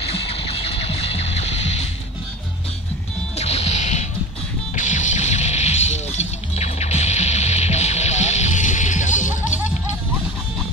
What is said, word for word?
(no speech)